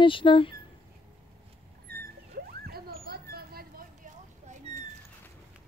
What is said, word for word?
Конечно.